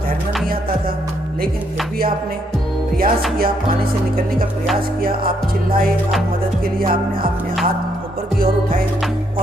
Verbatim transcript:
तैरना नहीं आता था, लेकिन फिर भी आपने प्रयास किया, पानी से निकलने का प्रयास किया। आप चिल्लाए, आप मदद के लिए आपने अपने हाथ ऊपर की ओर उठाए